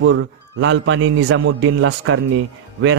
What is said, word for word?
Lalpani Nizamuddin लस्करनि